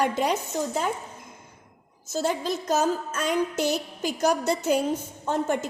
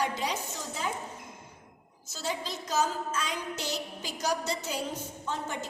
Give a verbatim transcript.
address so that so that will come and take pick up the things on particular